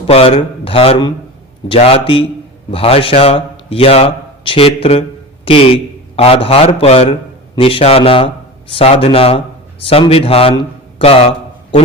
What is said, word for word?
पर धर्म, जाति, भाषा या क्षेत्र के आधार पर निशाना साधना संविधान का